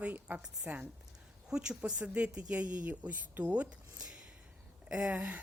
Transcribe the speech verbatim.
акцент. Хочу посадити я її ось тут.